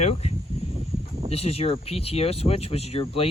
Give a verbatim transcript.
This is your P T O switch, which is your blade